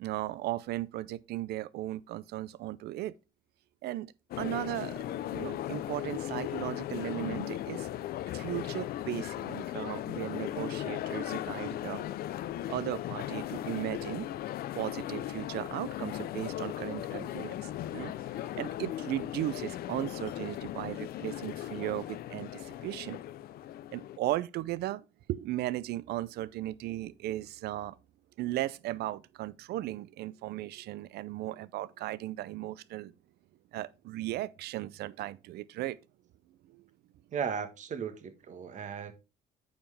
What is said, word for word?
uh, often projecting their own concerns onto it. And another important psychological element is future pacing, uh, where negotiators remind the other party to imagine positive future outcomes based on current agreements. And it reduces uncertainty by replacing fear with anticipation. And altogether, managing uncertainty is uh, less about controlling information and more about guiding the emotional uh, reactions are tied to it, right? Yeah, absolutely, bro. And